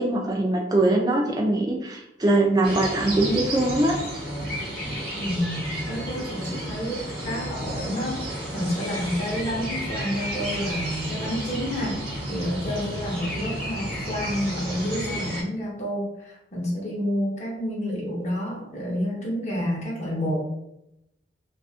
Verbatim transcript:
Hoặc là hình mặt cười lên đó thì em nghĩ là làm quà tặng cũng dễ thương lắm á. Ừm, nói chung thì mình thấy khá là ổn á. Mình sẽ làm cái bánh flan Noel là cái bánh chính ha, thì ở trên là một lớp flan và ở dưới là bánh gato. Mình sẽ đi mua các nguyên liệu đó để trứng gà, các loại bột.